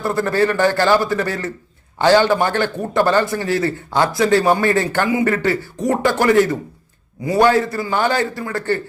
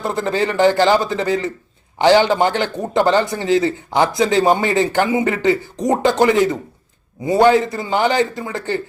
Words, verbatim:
ത്തിൻ്റെ പേരിലുണ്ടായ കലാപത്തിൻ്റെ പേരിൽ അയാളുടെ മകളെ കൂട്ട ബലാത്സംഗം ചെയ്ത് അച്ഛൻ്റെയും അമ്മയുടെയും കൺമുമ്പിലിട്ട് കൂട്ടക്കൊല ചെയ്തു. മൂവായിരത്തിനും നാലായിരത്തിനും ഇടയ്ക്ക്